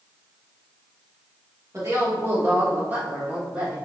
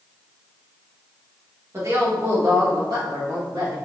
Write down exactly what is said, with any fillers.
But the old bulldog or butler won't let him.